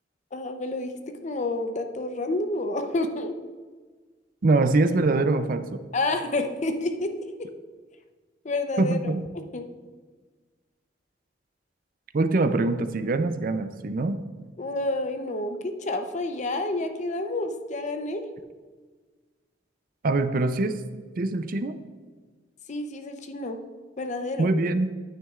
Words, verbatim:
Ah, ¿me lo dijiste como dato random o...? No, si es verdadero o falso. Ah, verdadero. Última pregunta, si ganas, ganas, si no, Ay, no, qué chafa, ya, ya quedamos, ya gané. a ver, pero si es, si es el chino, Sí, sí es el chino, muy verdadero. bien.